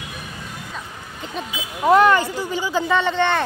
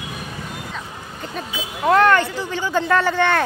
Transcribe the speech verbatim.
कितना, ओह इसे तो बिल्कुल गंदा लग रहा है।